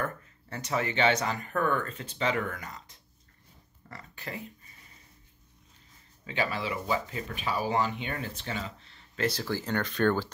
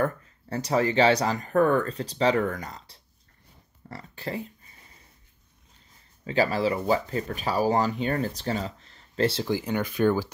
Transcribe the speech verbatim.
and tell you guys on her if it's better or not. Okay. We got my little wet paper towel on here, and it's going to basically interfere with